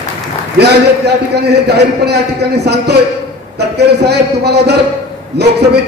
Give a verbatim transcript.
या ठिकाणी हे जाहीरपणे या ठिकाणी सांगतोय, तटकरे साहेब तुम्हाला जर लोकसभेची